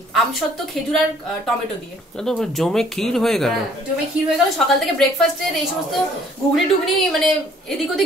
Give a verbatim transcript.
আমসত্ত্ব খেজুর আর টমেটো দিয়ে জমে ক্ষীর হয়ে গেল জমে ক্ষীর হয়ে গেল সকাল থেকে ব্রেকফাস্টের এই সমস্ত ঘুগনি টুগনি মানে এদিক ওদিক